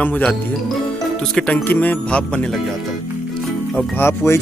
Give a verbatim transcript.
हो जाती है तो उसकी टंकी में भाप बनने लग जाता है। अब भाप वही